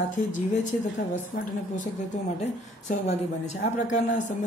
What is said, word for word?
આખી જીવે છે તથા વસવાટ અને પોષક તત્વો માટે સહભાગી બને છે। આ પ્રકારના